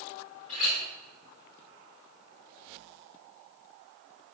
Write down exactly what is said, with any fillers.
(no speech)